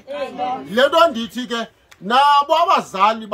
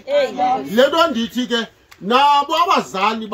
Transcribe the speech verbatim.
Ledo ndithi ke nabo abazali